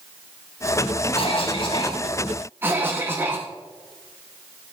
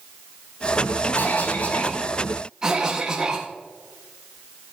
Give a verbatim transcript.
(no speech)